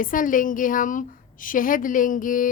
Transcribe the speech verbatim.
बेसन लेंगे, हम शहद लेंगे,